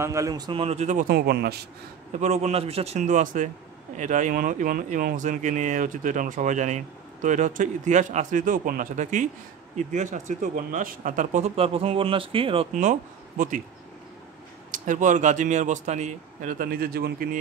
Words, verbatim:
বাঙালি মুসলমান রচিত প্রথম উপন্যাস। এরপর উপন্যাস বিষাদ সিন্ধু আছে, এটা ইমাম ইমাম ইমাম হোসেনকে নিয়ে রচিত, এটা আমরা সবাই জানি। তো এটা হচ্ছে ইতিহাস আশ্রিত উপন্যাস, এটা কি ইতিহাস আশ্রিত উপন্যাস। আর তার প্রথম তার প্রথম উপন্যাস কি রত্নবতী। এরপর গাজী মিয়ার বস্তানি, এটা তার নিজের জীবনকে নিয়ে